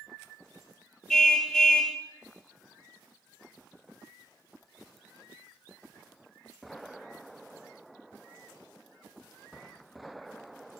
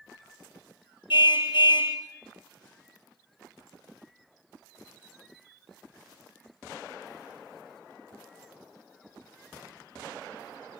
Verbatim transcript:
(no speech)